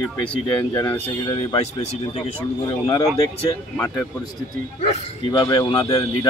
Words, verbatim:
president, general secretary, vice president থেকে শুরু করে ওনারাও দেখছে মাঠের পরিস্থিতি, কিভাবে ওনাদের লিডার